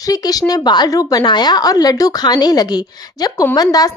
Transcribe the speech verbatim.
श्री कृष्ण ने बाल रूप बनाया और लड्डू खाने लगे। जब कुंभनदास